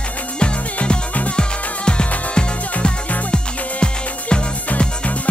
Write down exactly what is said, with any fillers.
(no speech)